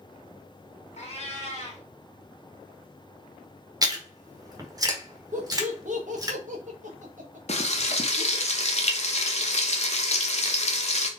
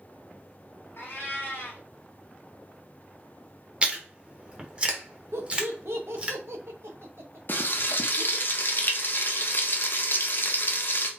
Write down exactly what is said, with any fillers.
(no speech)